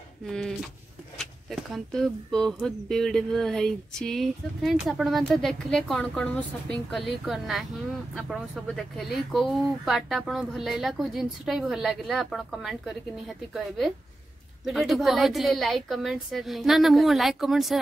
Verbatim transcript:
देखो बहुत ब्यूटीफुल है। तो फ्रेंड्स आपण मैंने तो देखले कौन कौन मो शॉपिंग कली कौन नहीं आपन सब देखली कौ पार्ट आपन भल लागला कौ जिनसटा भल लागला आपन कमेंट करके निहाती कहबे। वीडियो भल लाइक कमेंट शेयर नहीं ना ना मो लाइक कमेंट शेयर